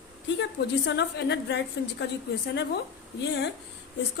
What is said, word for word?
ठीक है। Position of एनर्ट bright fringe का जो इक्वेशन है वो ये है। इसको